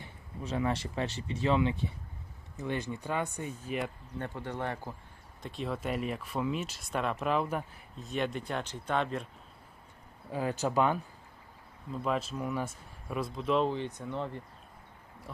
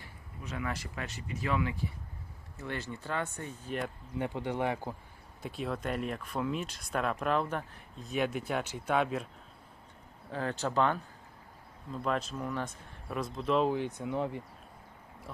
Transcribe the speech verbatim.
вже наші перші підйомники і лижні траси. Є неподалеку такі готелі, як Фоміч, Стара Правда, є дитячий табір Чабан. Ми бачимо, у нас розбудовуються нові